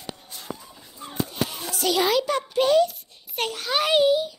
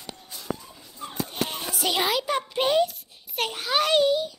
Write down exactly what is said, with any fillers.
Say hi, puppies. Say hi.